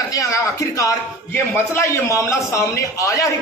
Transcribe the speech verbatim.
आखिरकार ये मसला ये मामला सामने आया है।